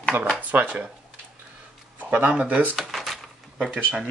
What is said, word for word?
Dobra, słuchajcie. Wkładamy dysk do kieszeni.